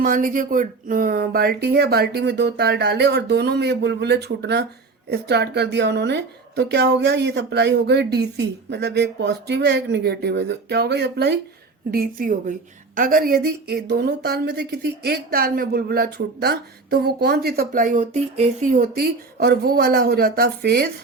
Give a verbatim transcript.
मान लीजिए कोई बाल्टी है, बाल्टी में दो तार डाले और दोनों में ये बुलबुले छूटना स्टार्ट कर दिया उन्होंने, तो क्या हो गया, ये सप्लाई हो गई डीसी, मतलब एक पॉजिटिव है एक निगेटिव है, तो क्या हो गई सप्लाई डीसी हो गई। अगर यदि दोनों तार में से किसी एक तार में बुलबुला छूटता तो वो कौन सी सप्लाई होती, एसी होती, और वो वाला हो जाता फेज